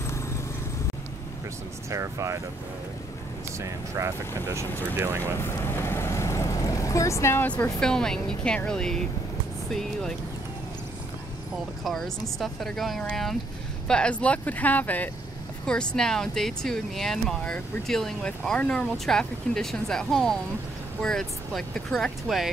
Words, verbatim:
Kristen's terrified of the insane traffic conditions we're dealing with. Of course, now as we're filming, you can't really see like all the cars and stuff that are going around. But as luck would have it, of course now, day two in Myanmar, we're dealing with our normal traffic conditions at home, where it's like the correct way.